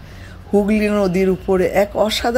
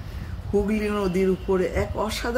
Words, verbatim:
হুগলি নদীর উপরে এক অসাধারণ